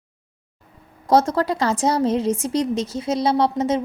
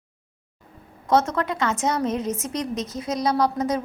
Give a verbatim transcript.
কত কটা কাঁচা আমের রেসিপি দেখিয়ে ফেললাম আপনাদের